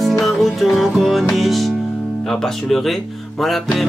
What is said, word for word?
La route encore niche. Alors pas sur le ré, moi la paix